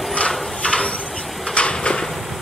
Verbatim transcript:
(no speech)